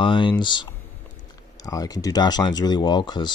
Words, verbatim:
lines. Uh, I can do dash lines really well because